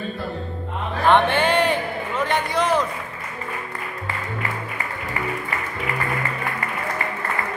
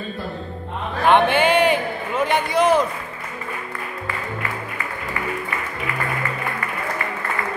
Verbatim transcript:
Amén. Gloria a Dios.